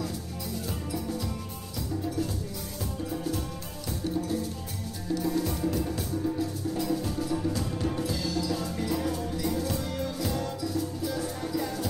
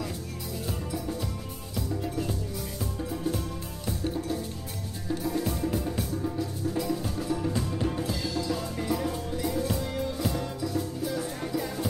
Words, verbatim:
(no speech)